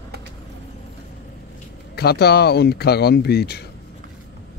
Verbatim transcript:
Kata und Caron Beach.